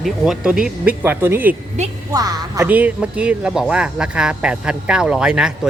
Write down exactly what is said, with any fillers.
นี่โอ้ตัวนี้บิ๊กกว่าตัวนี้อีกบิ๊กกว่าค่ะอันนี้เมื่อกี้เราบอกว่าราคา แปดพันเก้าร้อย นะตัว